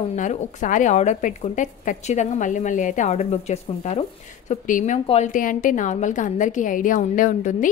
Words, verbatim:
ఉన్నారు. ఒకసారి ఆర్డర్ పెట్టుకుంటే ఖచ్చితంగా మళ్ళీ మళ్ళీ అయితే ఆర్డర్ బుక్ చేసుకుంటారు. సో ప్రీమియం క్వాలిటీ అంటే నార్మల్గా అందరికీ ఐడియా ఉండే ఉంటుంది.